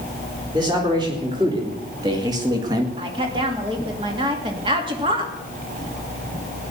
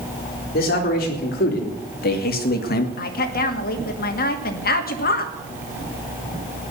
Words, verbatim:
This operation concluded, they hastily clamped. I cut down the leaf with my knife and out you pop.